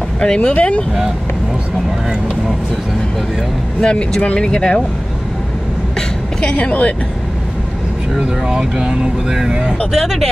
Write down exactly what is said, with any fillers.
Are they moving? Yeah, most of them are. I don't know if there's anybody else. Let me, do you want me to get out? I can't handle it. I'm sure they're all gone over there now. Well, the other day